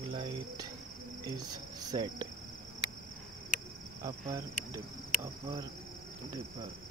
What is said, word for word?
Light is set. Upper dip, upper dipper.